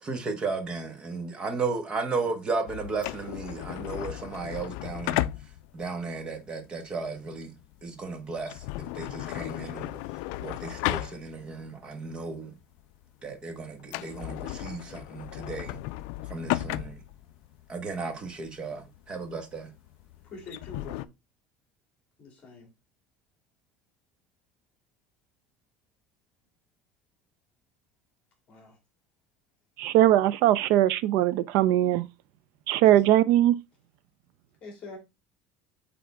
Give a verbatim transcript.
Appreciate y'all again. And I know I know if y'all been a blessing to me, I know if somebody else down there, down there that, that, that y'all is really is gonna bless if they just came in or if they still sitting in the room. I know that they're gonna get they're gonna receive something today from this room. Again, I appreciate y'all. Have a blessed day. Appreciate you, bro. The same. Wow. Sarah, I saw Sarah. She wanted to come in. Sarah Jamie. Hey, Sarah.